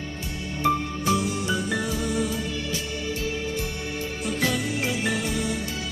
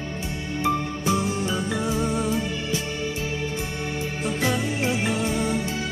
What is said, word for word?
(no speech)